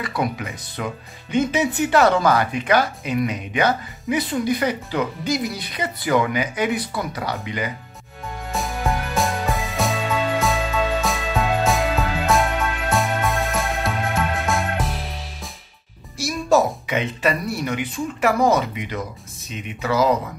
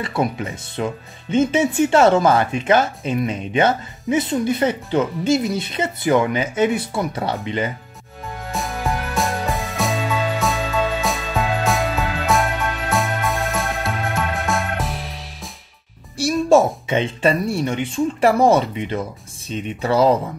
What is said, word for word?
del complesso. L'intensità aromatica è media, nessun difetto di vinificazione è riscontrabile. In bocca il tannino risulta morbido, si ritrovano